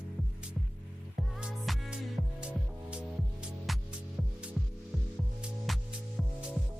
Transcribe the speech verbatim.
(no speech)